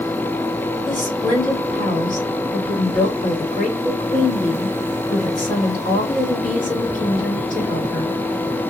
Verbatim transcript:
These splendid cows had been built by the grateful Queen Bee, who had summoned all the other bees in the kingdom to help her.